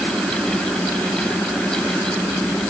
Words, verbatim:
(no speech)